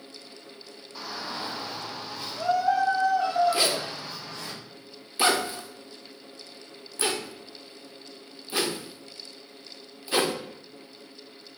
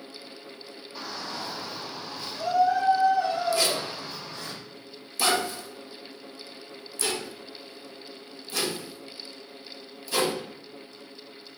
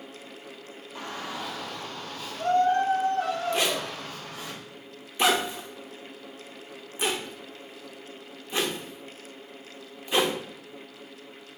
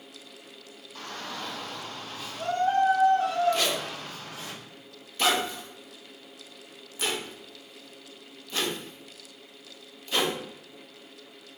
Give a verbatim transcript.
(no speech)